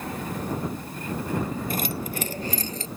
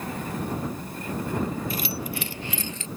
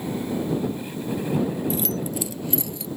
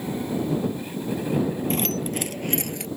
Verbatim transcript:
(no speech)